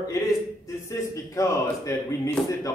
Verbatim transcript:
It is, this is because that we missed the